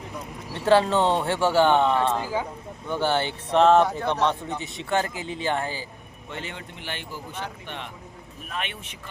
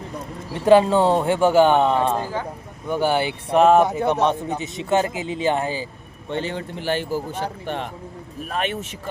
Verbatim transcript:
मित्रांनो हे बघा बघा एक साप एका मासुळीची शिकार केलेली आहे. पहिली वेळ तुम्ही लाईव्ह बघू शकता. लाईव्ह शिकार